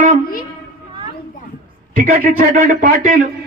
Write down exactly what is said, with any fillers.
ticket ఇచ్చేటువంటి పార్టీలు